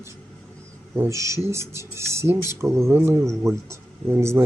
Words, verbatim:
шість сім з половиною вольт. Я не знаю,